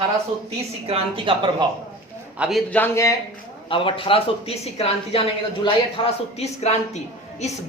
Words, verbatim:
अठारह सौ तीस की क्रांति का प्रभाव अब ये तो जान गए। अब अठारह सौ तीस की क्रांति जानेंगे तो जुलाई अठारह सौ तीस क्रांति इस